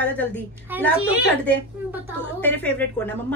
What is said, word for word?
जल्दी लैपटॉप छड़ दे। तेरे फेवरेट कौन है? मम्मा